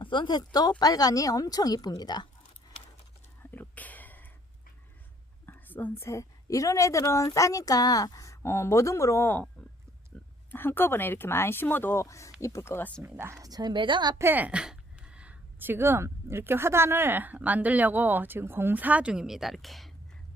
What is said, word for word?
선셋도 빨간이 엄청 이쁩니다. 이렇게 선셋 이런 애들은 싸니까 어, 모둠으로 한꺼번에 이렇게 많이 심어도 이쁠 것 같습니다. 저희 매장 앞에 지금 이렇게 화단을 만들려고 지금 공사 중입니다. 이렇게